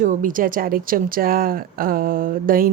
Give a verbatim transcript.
જો બીજા ચારેક ચમચા દહીં